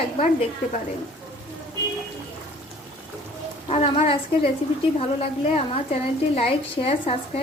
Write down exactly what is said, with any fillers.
একবার দেখতে পারেন। আর আমার আজকের রেসিপিটি ভালো লাগলে আমার চ্যানেলটি লাইক, শেয়ার, সাবস্ক্রাইব